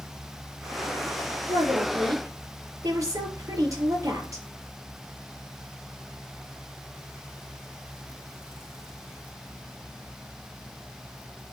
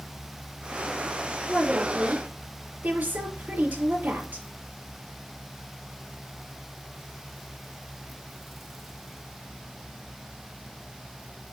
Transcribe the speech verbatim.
Wonderfully. They were so pretty to look at.